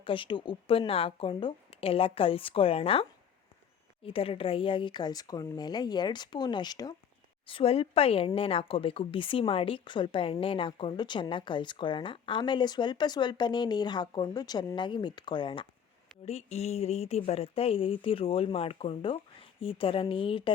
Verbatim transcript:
ಕಷ್ಟು ಉಪ್ಪನ್ನು ಹಾಕ್ಕೊಂಡು ಎಲ್ಲ ಕಲಿಸ್ಕೊಳ್ಳೋಣ. ಈ ಥರ ಡ್ರೈ ಆಗಿ ಕಲಿಸ್ಕೊಂಡ್ಮೇಲೆ ಎರಡು ಸ್ಪೂನಷ್ಟು ಸ್ವಲ್ಪ ಎಣ್ಣೆನ ಹಾಕ್ಕೋಬೇಕು. ಬಿಸಿ ಮಾಡಿ ಸ್ವಲ್ಪ ಎಣ್ಣೆನ ಹಾಕ್ಕೊಂಡು ಚೆನ್ನಾಗಿ ಕಲಿಸ್ಕೊಳ್ಳೋಣ. ಆಮೇಲೆ ಸ್ವಲ್ಪ ಸ್ವಲ್ಪನೇ ನೀರು ಹಾಕ್ಕೊಂಡು ಚೆನ್ನಾಗಿ ಮಿತ್ಕೊಳ್ಳೋಣ. ನೋಡಿ ಈ ರೀತಿ ಬರುತ್ತೆ. ಈ ರೀತಿ ರೋಲ್ ಮಾಡಿಕೊಂಡು ಈ ಥರ ನೀಟಾಗಿ